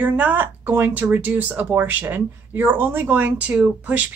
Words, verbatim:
You're not going to reduce abortion. You're only going to push